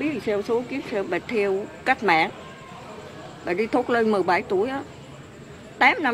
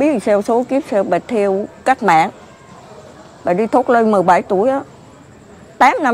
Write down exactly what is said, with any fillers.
Cái sao số kiếp sao bà theo các mạng. Bà đi thốt lên mười bảy tuổi á. tám năm